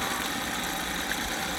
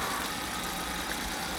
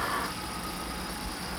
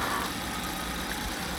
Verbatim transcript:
(no speech)